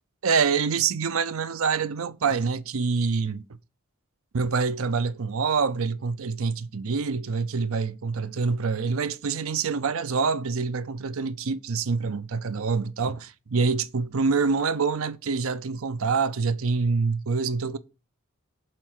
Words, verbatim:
É, ele seguiu mais ou menos a área do meu pai, né? Que meu pai trabalha com obra, ele, con- ele tem a equipe dele, que vai que ele vai contratando para, ele vai tipo gerenciando várias obras, ele vai contratando equipes assim para montar cada obra e tal. E aí tipo pro meu irmão é bom, né? Porque já tem contato, já tem coisa, então